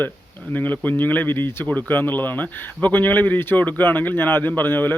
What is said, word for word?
നിങ്ങൾ കുഞ്ഞുങ്ങളെ വിരിയിച്ച് കൊടുക്കുക എന്നുള്ളതാണ്. അപ്പോൾ കുഞ്ഞുങ്ങളെ വിരിയിച്ച് കൊടുക്കുകയാണെങ്കിൽ ഞാൻ ആദ്യം പറഞ്ഞ പോലെ